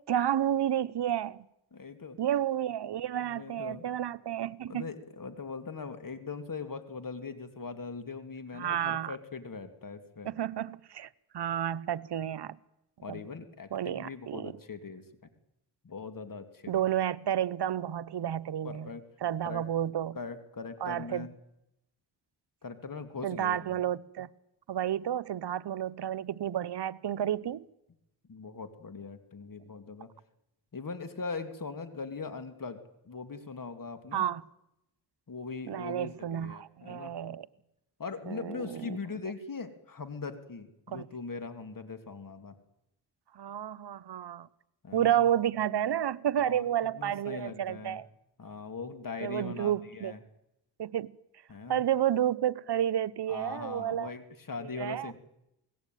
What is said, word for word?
क्या मूवी देखी है? यही तो। ये मूवी है, ये वही बनाते हैं, तो। ऐसे बनाते हैं। अरे वो तो बोलता ना, एकदम से वक्त बदल दिए, जस बदल दे मीम है ना, परफेक्ट हाँ। फिट बैठता है इसमें। हाँ सच में यार। और बहुत इवन एक्टिंग बढ़िया भी बहुत थी। अच्छी थी इसमें, बहुत ज्यादा अच्छी थी। दोनों एक्टर एकदम बहुत ही बेहतरीन है। परफेक्ट। श्रद्धा कपूर तो, करेक्ट करेक्टर और में, सिद्ध करेक्टर में घुस गए सिद्धार्थ एकदम। मल्होत्रा। वही तो, सिद्धार्थ मल्होत्रा ने कितनी बढ़िया एक्टिंग करी थी। बहुत बढ़िया एक्टिंग भी, बहुत ज्यादा। इवन इसका एक सॉन्ग है गलिया अनप्लग, वो भी सुना होगा आपने। हाँ वो भी वो मैंने भी सुना सही है है ना। है। और अपने अपने उसकी वीडियो हम्म, देखी है, हमदर्द की, जो कौन तू सी? मेरा हमदर्द सॉन्ग आता हाँ हाँ हाँ, है ना। पूरा वो दिखाता है ना। अरे वो हाँ वाला कितना पार्ट भी सही तो अच्छा लगता लगता है। है। हाँ वो जब डायरी वो धूप बनाती है में है और ना। जब वो धूप में खड़ी रहती है, हाँ वो हाँ, वाला वो एक शादी सीन वाला है। सीन,